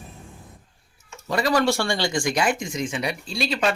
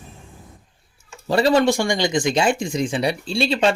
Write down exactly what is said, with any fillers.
வணக்கம் அன்பு சொந்தங்களுக்கு காயத்ரி ஸ்ரீ சென்டர். இன்னைக்கு